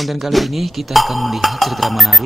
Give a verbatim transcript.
Konten kali ini kita akan melihat cerita menarik